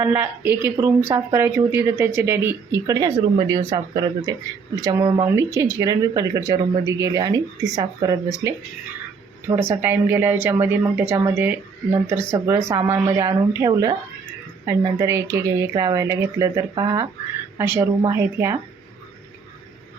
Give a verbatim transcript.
मला एक एक रूम साफ करायची होती तर त्याचे डॅडी इकडच्याच रूममध्ये येऊन साफ करत होते. त्याच्यामुळे मग मी चेंज केलं, मी पलीकडच्या रूममध्ये गेले आणि ती साफ करत बसले. थोडासा टाईम गेला याच्यामध्ये. मग त्याच्यामध्ये नंतर सगळं सामानमध्ये आणून ठेवलं आणि नंतर एक एक एक लावायला घेतलं. तर पहा अशा रूम आहेत ह्या.